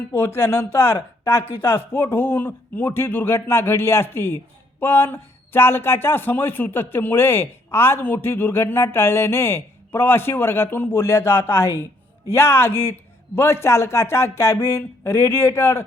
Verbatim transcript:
पोहोचल्यानंतर टाकीचा स्फोट होऊन मोठी दुर्घटना घडली असती, पण चालकाच्या समयसूचकतेमुळे आज मोठी दुर्घटना टळल्याने प्रवासी वर्गातून बोलल्या जात आहे. या आगीत बस चालकाच्या कॅबिन, रेडिएटर